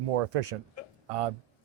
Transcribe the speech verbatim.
more efficient. Uh,